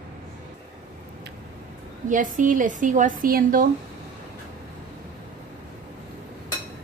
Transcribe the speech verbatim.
Y así le sigo haciendo